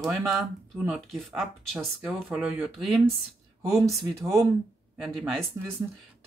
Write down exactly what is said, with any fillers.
Träumer, do not give up, just go, follow your dreams. Home, sweet home, werden die meisten wissen.